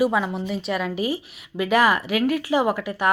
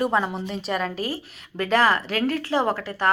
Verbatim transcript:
మన ముందుంచారండి. బిడ్డ రెండిట్లో ఒకటి తా